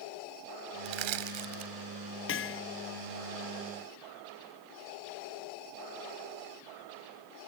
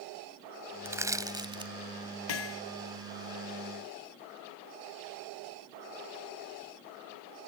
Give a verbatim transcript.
(no speech)